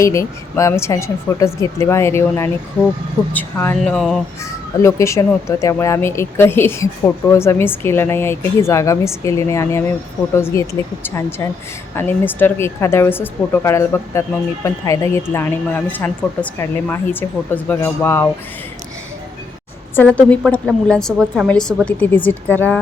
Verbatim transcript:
नाही. मग आम्ही छान छान फोटोज घेतले बाहेर येऊन आणि खूप खूप छान लोकेशन होतं. त्यामुळे आम्ही एकही फोटोज मिस केला नाही, एकही जागा मिस केली नाही आणि आम्ही फोटोज घेतले खूप छान छान. आणि मिस्टर एखाद्या वेळेसच फोटो काढायला बघतात, मग मी पण फायदा घेतला आणि मग आम्ही छान फोटोज काढले. माहीचे फोटोज बघा, वाव. चला तुम्ही पण आपल्या मुलांसोबत फॅमिलीसोबत इथे व्हिजिट करा.